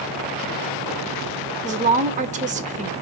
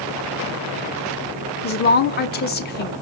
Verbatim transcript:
His long artistic fingers